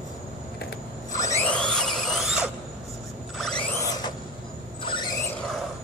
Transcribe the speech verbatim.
(no speech)